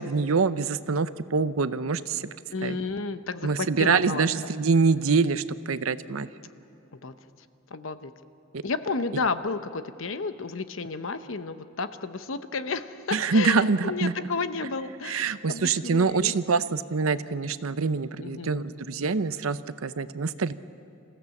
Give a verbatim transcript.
в неё без остановки полгода. Вы можете себе представить? М, так Мы собирались запаздённого. даже среди недели, чтоб поиграть в "Мафию". Обалдеть, обалдеть. И Я помню, и да, был какой-то период увлечения "Мафией", но вот так, чтобы сутками, Да да нет, да. такого не было. Ой, слушайте, ну, очень классно вспоминать, конечно, о времени, Мгм. проведённом с друзьями. Сразу такая, знаете, ностальгия.